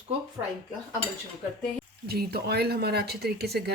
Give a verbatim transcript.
को फ्राई का अमल शुरू करते हैं जी। तो ऑयल हमारा अच्छे तरीके से